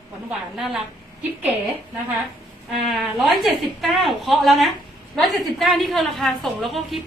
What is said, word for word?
หวานหวานน่ารักกิ๊บเก๋นะคะอ่าร้อยเจ็ดสิบเก้าเคาะแล้วนะร้อยเจ็ดสิบเก้านี่คือราคาส่งแล้วก็คิด